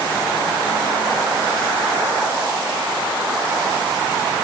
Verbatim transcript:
(no speech)